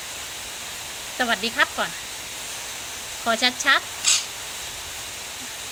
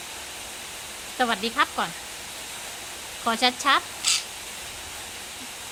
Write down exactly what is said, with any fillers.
สวัสดีครับก่อนขอชัดๆ